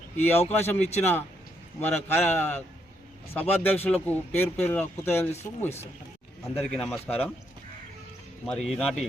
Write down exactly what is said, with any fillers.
ఈ అవకాశం ఇచ్చిన మన సభాధ్యక్షులకు పేరు పేరు కృతజ్ఞతలు ముగిస్తాం. అందరికీ నమస్కారం. మరి ఈనాటి